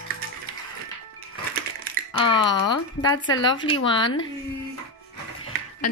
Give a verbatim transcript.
Oh, that's a lovely one.